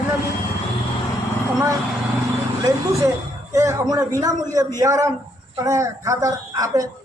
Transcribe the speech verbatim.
અમે લીધું છે એ અમને વિનામૂલ્યે બિયારણ અને ખાતર આપે.